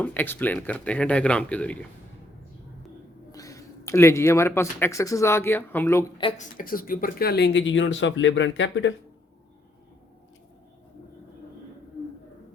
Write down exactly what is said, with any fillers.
हम एक्सप्लेन करते हैं डायग्राम के ज़रिए। ले जी हमारे पास एक्स एक्सिस आ गया, हम लोग एक्स एक्सिस के ऊपर क्या लेंगे जी, units of labour and capital.